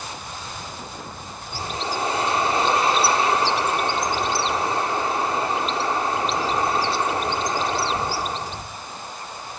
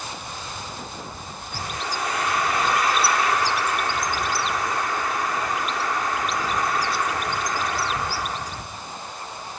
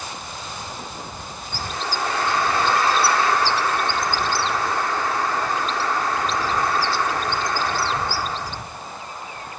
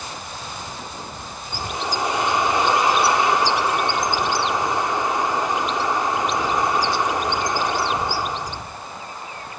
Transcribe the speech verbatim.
(no speech)